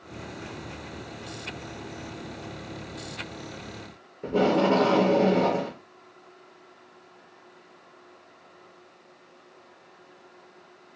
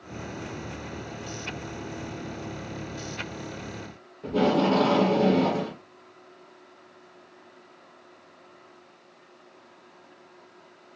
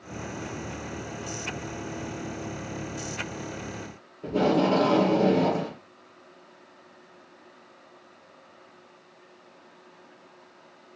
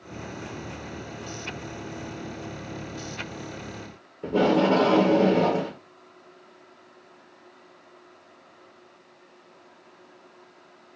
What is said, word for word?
(no speech)